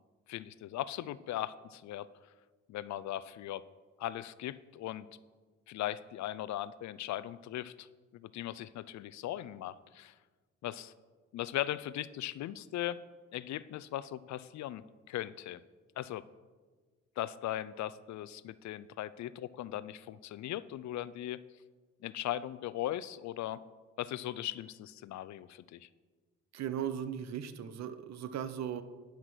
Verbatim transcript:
finde ich das absolut beachtenswert, wenn man dafür alles gibt und vielleicht die ein oder andere Entscheidung trifft, über die man sich natürlich Sorgen macht. Was, was wäre denn für dich das schlimmste Ergebnis, was so passieren könnte? Also, dass, dein, dass das mit den drei D-Druckern dann nicht funktioniert und du dann die Entscheidung bereust? Oder was ist so das schlimmste Szenario für dich? Genau so in die Richtung. So, sogar so